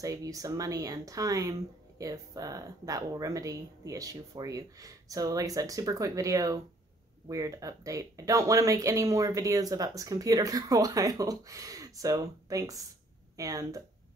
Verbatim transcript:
save you some money and time if uh, that will remedy the issue for you. So like I said, super quick video, weird update. I don't want to make any more videos about this computer for a while. So thanks, and